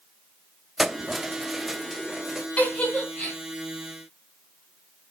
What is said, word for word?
(no speech)